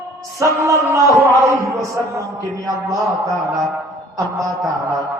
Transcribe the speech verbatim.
সাল্লাল্লাহু আলাইহি ওয়াসাল্লামকে নিয়ে আল্লাহ তাআলা আল্লাহ তাআলা